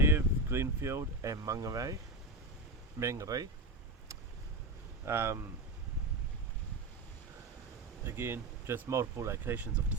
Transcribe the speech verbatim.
Dave Greenfield and Mangere, Mangere. Um, again, just multiple locations of